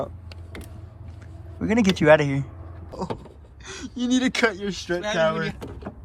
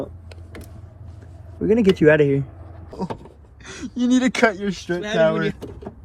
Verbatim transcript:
We're gonna get you out of here. You need to cut your strip, Tower.